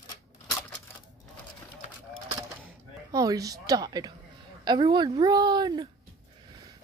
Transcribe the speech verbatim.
Oh, he just died. Everyone run!